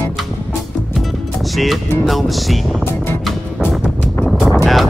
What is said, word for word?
sitting on the seat out